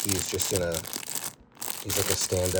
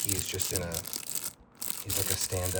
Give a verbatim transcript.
he's just gonna, he's like a standout.